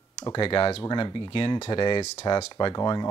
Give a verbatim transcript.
Okay guys, we're going to begin today's test by going